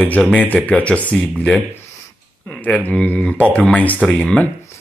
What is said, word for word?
leggermente più accessibile, un po' più mainstream,